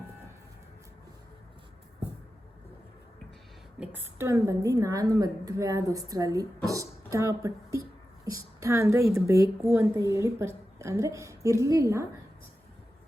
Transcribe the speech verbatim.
next ಒಂದು ಬಂದು ನಾನು ಮದುವೆ ಆದ ಹೊಸರಲ್ಲಿ ಇಷ್ಟಪಟ್ಟು ಇಷ್ಟ ಅಂದರೆ ಇದು ಬೇಕು ಅಂತ ಹೇಳಿ ಪರ್ ಅಂದರೆ ಇರಲಿಲ್ಲ,